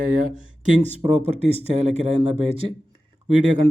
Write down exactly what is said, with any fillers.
Kings properties Chelakkara എന്ന page video കണ്ട്